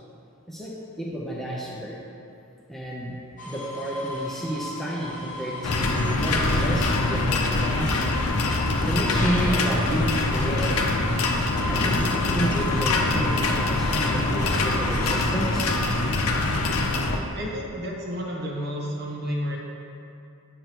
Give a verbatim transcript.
It's like tip of an iceberg, and the part we see is tiny compared to what the rest of the world. The next thing about beauty is I think that's one of the most humbling